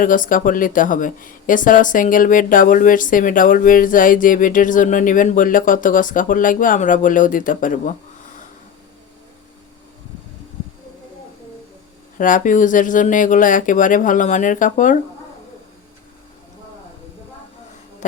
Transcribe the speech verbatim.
গজ কাপড় নিতে হবে। এছাড়াও single bed, double bed, semi double bed যাই যে বেডের জন্য নেবেন বললে কত গজ কাপড় লাগবে আমরা বলেও দিতে পারবো। রাফ ইউজের জন্য এগুলো একেবারে ভালো মানের কাপড়।